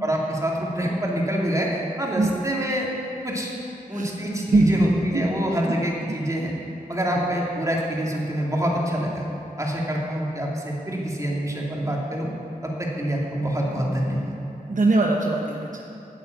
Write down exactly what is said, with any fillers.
और आपके साथ वो ट्रैक पर निकल भी गए और रास्ते में कुछ ऊँच-नीच चीज़ें होती हैं, वो हर जगह की चीज़ें हैं। मगर आपका एक पूरा एक्सपीरियंस सुन के हमें बहुत अच्छा लगा। आशा करता हूँ कि आपसे फिर किसी अन्य विषय पर बात करूँ। तब तक के लिए आपको बहुत-बहुत धन्यवाद। धन्यवाद आपसे बात करने के लिए।